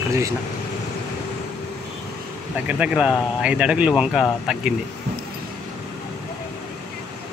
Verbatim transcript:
ఇక్కడ చూసిన దగ్గర దగ్గర ఐదు అడుగులు వంక తగ్గింది.